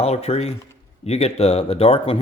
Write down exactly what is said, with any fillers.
Dollar Tree, you get the, the dark one